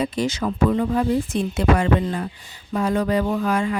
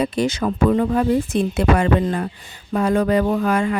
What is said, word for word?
তাকে সম্পূর্ণভাবে চিনতে পারবেন না। ভালো ব্যবহার